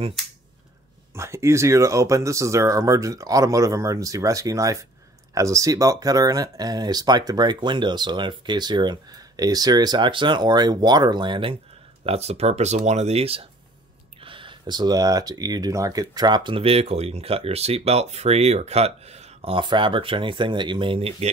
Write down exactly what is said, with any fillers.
easier to open. This is their emergent automotive emergency rescue knife. Has a seatbelt cutter in it and a spike to brake window. So in case you're in a serious accident or a water landing, that's the purpose of one of these. So that you do not get trapped in the vehicle. You can cut your seatbelt free or cut uh, fabrics or anything that you may need get